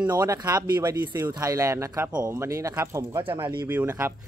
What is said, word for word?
โน้ตนะครับ บี วาย ดี Seal Thailand นะครับผมวันนี้นะครับผมก็จะมารีวิวนะครับ